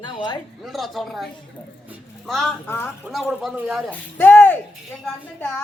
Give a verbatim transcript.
என்ன வாய் சொல்றேன். மா உன்ன கூட பண்ணு யாரு? டேய் எங்க அண்ணன்டா.